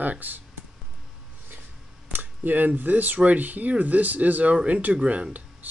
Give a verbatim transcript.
x. Yeah, and this right here, this is our integrand.